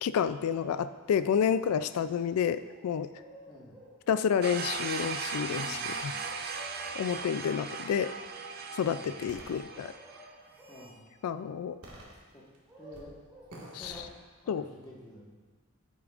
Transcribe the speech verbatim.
期間っていうのがあって、ごねんくらい下積みで、もうひたすら練習、練習、練習、表に出なくて育てていくみたいな期間を、そう。